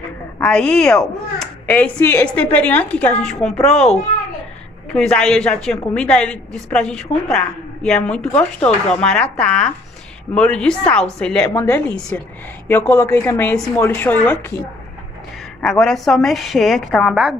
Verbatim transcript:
Aí, ó, esse, esse temperinho aqui que a gente comprou, que o Isaías já tinha comido, aí ele disse pra gente comprar. E é muito gostoso, ó, maratá, molho de salsa, ele é uma delícia. E eu coloquei também esse molho shoyu aqui. Agora é só mexer, aqui tá uma bagunça.